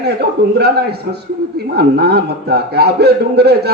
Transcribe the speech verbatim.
તો ડુંગરાના સંસ્કૃતિમાં નામ હતા કે આબે ડુંગરે